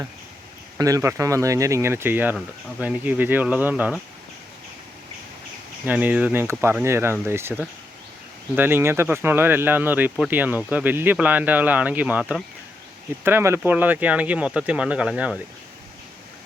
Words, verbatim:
എന്തെങ്കിലും പ്രശ്നം വന്നു കഴിഞ്ഞാൽ ഇങ്ങനെ ചെയ്യാറുണ്ട്. അപ്പോൾ എനിക്ക് വിജയം ഉള്ളതുകൊണ്ടാണ് ഞാനിത് നിങ്ങൾക്ക് പറഞ്ഞു തരാൻ ഉദ്ദേശിച്ചത്. എന്തായാലും ഇങ്ങനത്തെ പ്രശ്നമുള്ളവരെല്ലാം ഒന്ന് റിപ്പോർട്ട് ചെയ്യാൻ നോക്കുക. വലിയ പ്ലാന്റുകളാണെങ്കിൽ മാത്രം, ഇത്രയും വലുപ്പമുള്ളതൊക്കെ ആണെങ്കിൽ മൊത്തത്തിൽ മണ്ണ് കളഞ്ഞാൽ മതി.